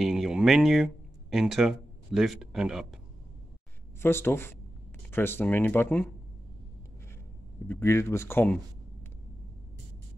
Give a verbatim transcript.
being your menu, enter, lift and up. First off, press the menu button. You'll be greeted with C O M.